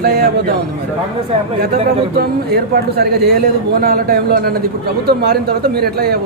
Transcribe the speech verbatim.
గత ప్రభుత్వం ఏర్పాట్లు సరిగా చేయలేదు బోనాల టైంలో అని అన్నది. ఇప్పుడు ప్రభుత్వం మారిన తర్వాత మీరు ఎట్లా